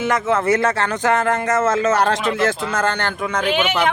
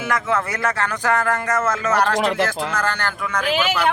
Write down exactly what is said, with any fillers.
వీళ్ళకు వీళ్ళకు అనుసారంగా వాళ్ళు అరెస్ట్ చేస్తున్నారని అంటున్నారు ఇప్పుడు.